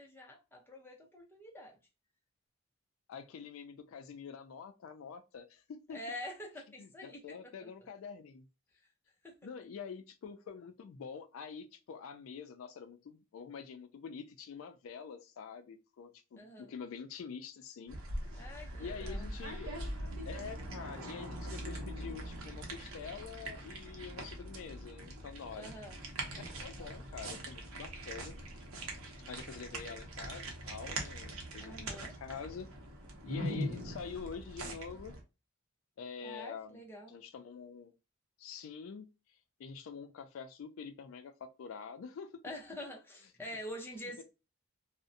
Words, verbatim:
já aproveita a oportunidade. Aquele meme do Casimiro, anota, anota. É, isso aí. Eu tô pegando um caderninho. Não, e aí, tipo, foi muito bom. Aí, tipo, a mesa, nossa, era muito arrumadinha, muito bonita. E tinha uma vela, sabe? Ficou, tipo, uhum. um clima bem intimista, assim. Ai, e aí a gente... É, cara, e aí a gente depois pediu, tipo, uma costela e uma sobremesa. Então, nós. Uhum. É muito bom, cara. Foi muito bacana. Aí depois levei ela em casa e tal, né? Em casa. E aí a gente saiu hoje de novo. É, ah, legal. A gente tomou um... Sim, a gente tomou um café super, hiper, mega faturado. É, hoje em dia